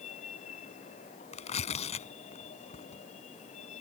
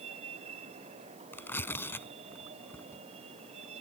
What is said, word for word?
(no speech)